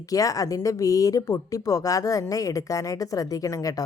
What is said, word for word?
അതിൻ്റെ വേര് പൊട്ടിപ്പോകാതെ തന്നെ എടുക്കാനായിട്ട് ശ്രദ്ധിക്കണം കേട്ടോ.